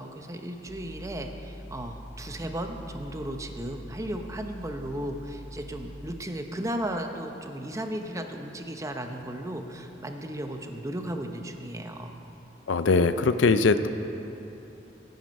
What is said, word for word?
그래서 일주일에 어, 두세 번 정도로 지금 하려고 하는 걸로 이제 좀 루틴을 그나마도 좀 이, 삼 일이라도 움직이자라는 걸로 만들려고 좀 노력하고 있는 중이에요. 아 네. 그렇게 이제